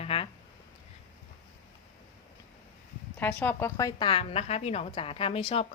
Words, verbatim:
นะคะถ้าชอบก็ค่อยตามนะคะพี่น้องจ๋าถ้าไม่ชอบ